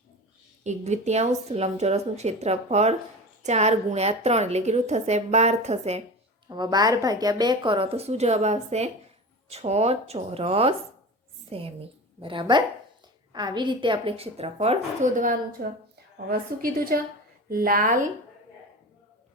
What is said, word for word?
એક દ્વિતીયાંશ લંબચોરસનું ક્ષેત્રફળ ચાર ગુણ્યા ત્રણ એટલે કેટલું થશે? બાર થશે. હવે બાર ભાગ્યા બે કરો તો શું જવાબ આવશે? છ ચોરસ સેમી. બરાબર. આવી રીતે આપણે ક્ષેત્રફળ શોધવાનું છે. હવે શું કીધું છે? લાલ